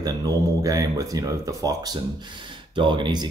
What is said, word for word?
the normal game with, you know, the fox and dog and easy